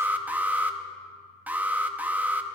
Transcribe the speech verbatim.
(no speech)